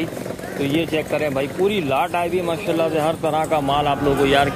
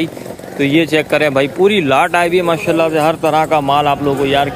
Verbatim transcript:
तो ये चेक करें भाई, पूरी लाट आई हुई है माशाल्लाह से, हर तरह का माल आप लोगों को यार